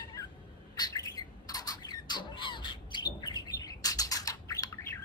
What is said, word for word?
(no speech)